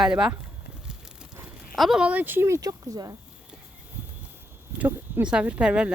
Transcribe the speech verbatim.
galiba. Abla vallahi çiğ mit çok güzel. Çok misafirperverler.